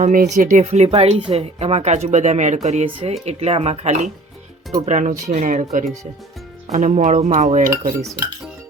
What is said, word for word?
અમે જે ઢેફલી પાડી છે એમાં કાજુ બદામ એડ કરીએ છીએ, એટલે આમાં ખાલી ટોપરાનું છીણ એડ કર્યું છે અને મોળો માવો એડ કરીશું.